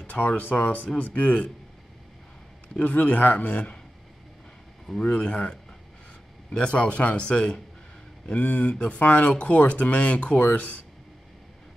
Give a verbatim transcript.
tartar sauce. It was good. It was really hot, man. Really hot. That's what I was trying to say. And then the final course, the main course,